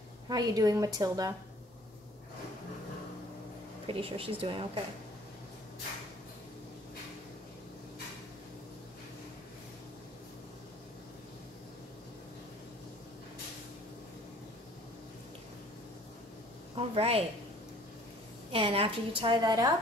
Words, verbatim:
How you doing, Matilda? Pretty sure she's doing okay. All right. And after you tie that up,